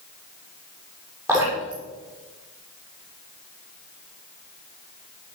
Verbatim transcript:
(no speech)